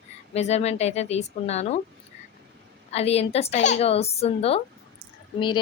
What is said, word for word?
Measurement అయితే తీసుకున్నాను. అది ఎంత స్టైల్గా వస్తుందో మీరే